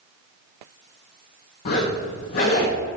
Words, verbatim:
(no speech)